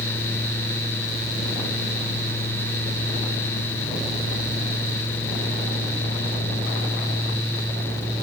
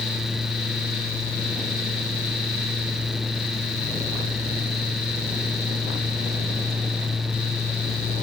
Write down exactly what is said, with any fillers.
(no speech)